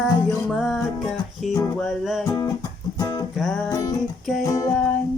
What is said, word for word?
tayo magkahiwalay kahit kailan.